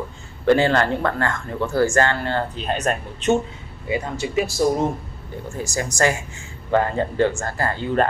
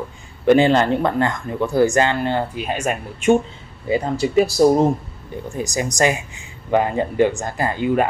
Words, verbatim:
Vậy nên là những bạn nào nếu có thời gian thì hãy dành một chút ghé thăm trực tiếp showroom để có thể xem xe và nhận được giá cả ưu đãi